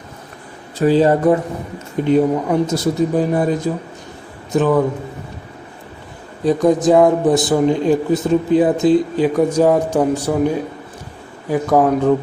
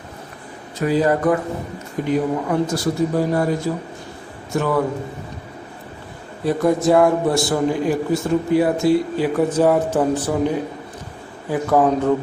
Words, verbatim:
જોઈએ આગળ, વિડીયોમાં અંત સુધી બન્યા રહેજો। ધ્રોલ એક હજાર બસો ને એકવીસ રૂપિયાથી એક હજાર ત્રણસો ને એકાવન રૂપિયા।